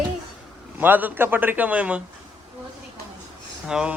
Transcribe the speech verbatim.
माझाच कपाट रिकाम आहे मग. हो